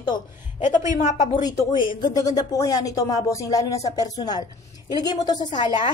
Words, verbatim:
Ito, ito po yung mga paborito ko eh. Ganda-ganda po kaya nito mga bossing, lalo na sa personal. Ilagay mo to sa sala.